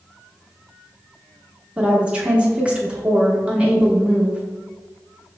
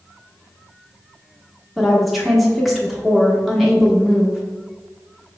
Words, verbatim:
But I was transfixed with horror, unable to move.